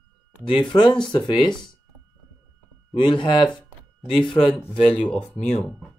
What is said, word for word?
different surface will have different value of mu.